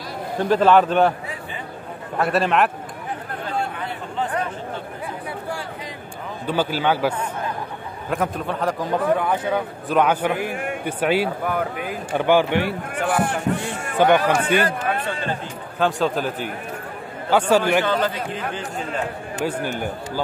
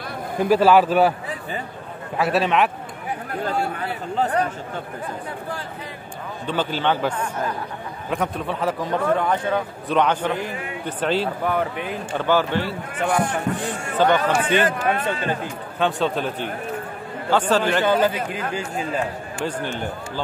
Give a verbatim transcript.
فين بيت العرض بقى؟ في حاجة تانية معاك؟ خلصت مش هتطفل. دمك اللي معاك بس. رقم تليفون حضرتك كم مرة؟ صفر عشرة صفر عشرة تسعين أربعة وأربعين أربعة وأربعين سبعة وخمسين سبعة وخمسين خمسة وثلاثين خمسة وثلاثين. أثر ان شاء الله في الجديد بإذن الله. بإذن الله.